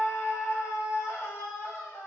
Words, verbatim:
(no speech)